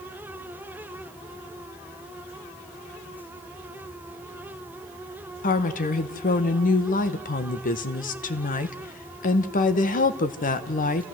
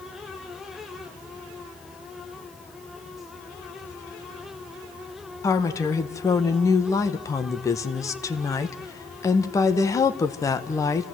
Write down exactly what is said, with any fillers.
Parmiter had thrown a new light upon the business tonight, and by the help of that light,